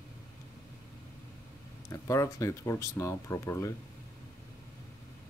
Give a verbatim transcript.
Apparently it works now properly.